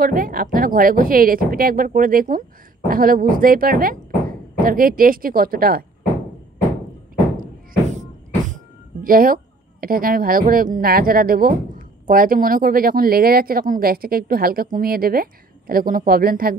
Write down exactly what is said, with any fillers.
করবে। আপনারা ঘরে বসে এই রেসিপিটা একবার করে দেখুন, তাহলে বুঝতেই পারবেন তরকারির টেস্টটি কতটা হয়। যাই হোক, এটাকে আমি ভালো করে নাড়াচাড়া দেবো। কড়াইতে মনে করবে যখন লেগে যাচ্ছে তখন গ্যাসটাকে একটু হালকা কমিয়ে দেবে, তাহলে কোনো প্রবলেম থাকবে